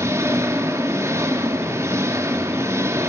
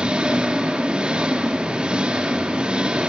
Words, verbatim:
(no speech)